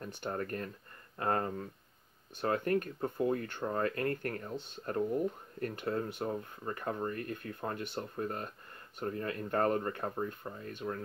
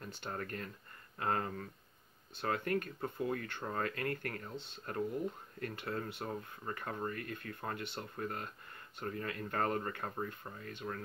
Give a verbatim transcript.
and start again. Um, so I think before you try anything else at all in terms of recovery, if you find yourself with a sort of, you know, invalid recovery phrase or